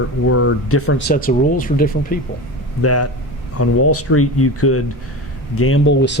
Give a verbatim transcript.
were different sets of rules for different people. That on Wall Street you could gamble with